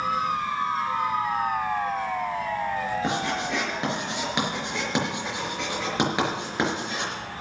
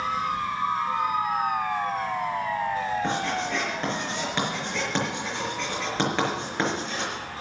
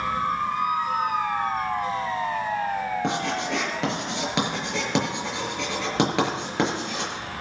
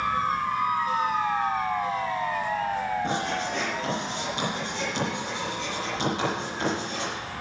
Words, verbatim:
(no speech)